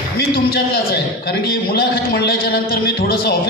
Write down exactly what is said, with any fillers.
मी तुमच्यातलाच आहे, कारण की मुलाखत म्हणल्याच्या नंतर मी थोडंसं ऑफिस